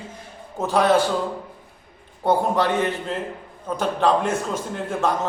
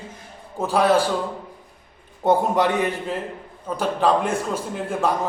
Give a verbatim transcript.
কোথায় আসো, কখন বাড়ি আসবে, অর্থাৎ ডাব্লিউএস কোশ্চেনের যে বাংলা